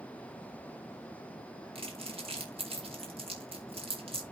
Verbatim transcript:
(no speech)